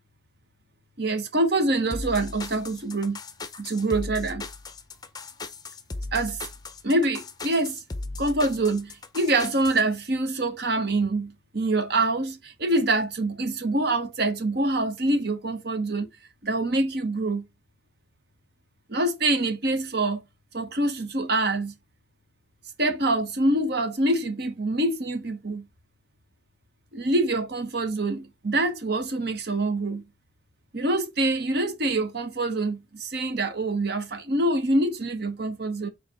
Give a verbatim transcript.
Yes, comfort zone is also an obstacle to grow to growth rather. As maybe yes, comfort zone. If you are someone that feels so calm in in your house, if it's that to it's to go outside, to go out, leave your comfort zone, that will make you grow. Not stay in a place for for close to two hours. Step out, move out, mix with people, meet new people. Leave your comfort zone. That will also make someone grow. You don't stay you don't stay in your comfort zone saying that, oh, you are fine. No, you need to leave your comfort zone.